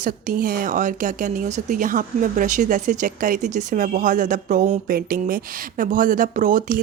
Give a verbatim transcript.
सकती हैं और क्या क्या नहीं हो सकती। यहाँ पे मैं ब्रशेज़ ऐसे चेक कर रही थी जिससे मैं बहुत ज़्यादा प्रो हूँ पेंटिंग में, मैं बहुत ज़्यादा प्रो थी।